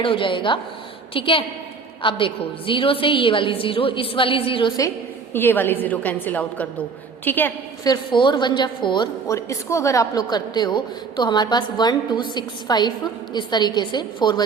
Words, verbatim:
हो जाएगा, ठीक है। अब देखो जीरो से ये वाली जीरो, इस वाली जीरो से ये वाली जीरो कैंसिल आउट कर दो, ठीक है। फिर फोर वन जा फोर, और इसको अगर आप लोग करते हो तो हमारे पास वन टू सिक्स फाइव इस तरीके से फोर